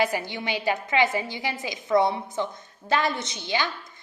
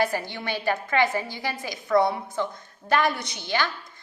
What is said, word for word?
present, you made that present, you can say from. So, da Lucia